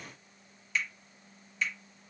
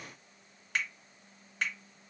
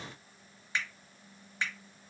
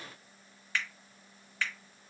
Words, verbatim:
(no speech)